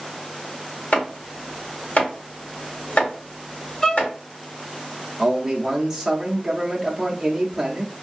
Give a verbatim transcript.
Only one sovereign government upon any planet